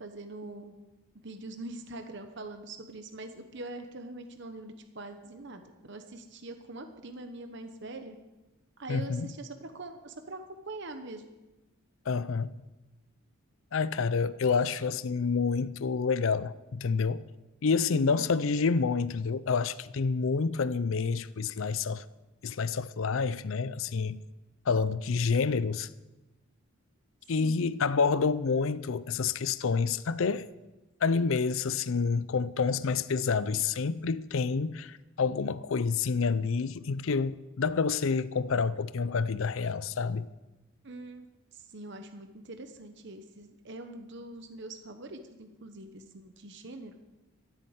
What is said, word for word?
fazendo vídeos no Instagram falando sobre isso, mas o pior é que eu realmente não lembro de quase nada. Eu assistia com uma prima minha mais velha, aí eu Uhum. assistia só pra, com- só pra acompanhar mesmo. Aham. Ai, cara, eu, eu acho assim muito legal, entendeu? E assim, não só Digimon, entendeu? Eu acho que tem muito anime, tipo Slice of, Slice of Life, né? Assim, falando de gêneros, que abordam muito essas questões. Até animes, assim, com tons mais pesados, sempre tem alguma coisinha ali em que dá pra você comparar um pouquinho com a vida real, sabe? Hum, sim, eu acho muito interessante esse. É um dos meus favoritos, inclusive, assim, de gênero.